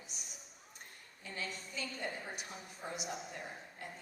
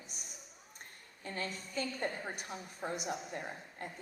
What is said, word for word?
And I think that her tongue froze up there at the